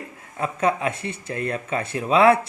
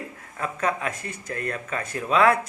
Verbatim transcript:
आपका आशीष चाहिए, आपका आशीर्वाद